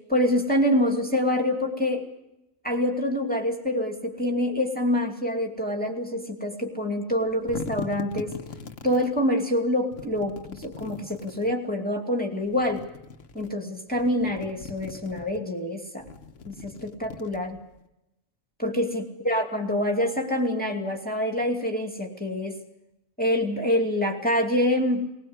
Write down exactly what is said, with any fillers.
Por eso es tan hermoso ese barrio, porque hay otros lugares, pero este tiene esa magia de todas las lucecitas que ponen todos los restaurantes. Todo el comercio lo, lo, como que se puso de acuerdo a ponerlo igual. Entonces caminar eso es una belleza, es espectacular. Porque si ya cuando vayas a caminar y vas a ver la diferencia que es el, el- la calle